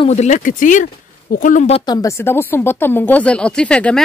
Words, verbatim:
موديلات كتير وكله مبطن، بس ده بصوا مبطن من جوه زي القطيفه يا جماعه.